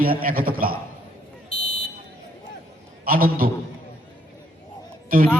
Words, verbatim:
একতা club আনন্দ তৈরি